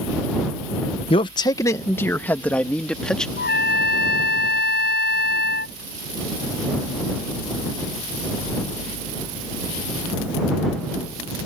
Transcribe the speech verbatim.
You have taken it into your head that I need to pitch.